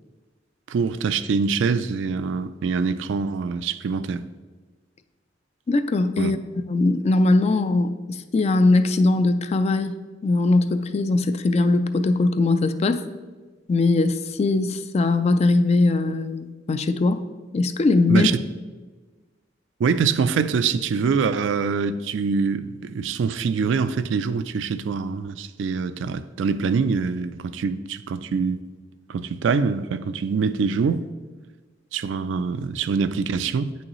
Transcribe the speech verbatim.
pour t'acheter une chaise et un, et un écran euh, supplémentaire. D'accord. Et Voilà. euh, normalement, s'il y a un accident de travail euh, en entreprise, on sait très bien le protocole, comment ça se passe. Mais si ça va t'arriver euh, enfin, chez toi, est-ce que les Bah, mêmes... chez- oui, parce qu'en fait, si tu veux, euh, tu sont figurés en fait les jours où tu es chez toi, hein. C'est euh, t'as- dans les plannings euh, quand tu, tu- quand tu quand tu times, enfin, quand tu mets tes jours sur un sur une application.